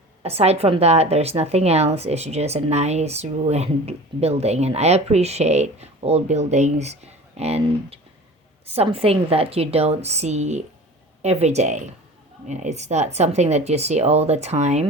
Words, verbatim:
aside from that, there's nothing else. It's just a nice ruined building, and I appreciate old buildings and something that you don't see every day. It's not something that you see all the time.